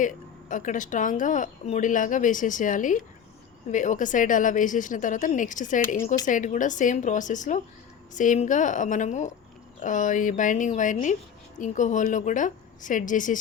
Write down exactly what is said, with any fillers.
అక్కడ స్ట్రాంగ్గా ముడిలాగా వేసేసేయాలి. ఒక సైడ్ అలా వేసేసిన తర్వాత నెక్స్ట్ సైడ్ ఇంకో సైడ్ కూడా సేమ్ ప్రాసెస్లో సేమ్గా మనము ఈ బైండింగ్ వైర్ని ఇంకో హోల్లో కూడా సెట్ చేసేసి